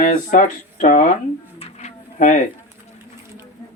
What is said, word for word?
पैंसठ टन है।